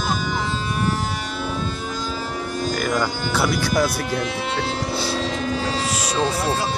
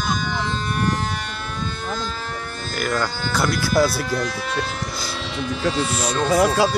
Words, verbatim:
Eyvah, kamikaze geldi. Dikkat edin. Of, of.